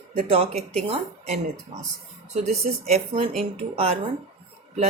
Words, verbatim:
the torque acting on nth mass. So this is F one into R one plus